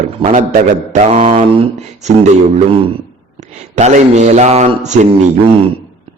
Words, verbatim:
மனத்தகத்தான் சிந்தையுள்ளும் தலைமேலான் சென்னியும்